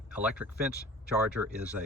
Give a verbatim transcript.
electric fence charger is a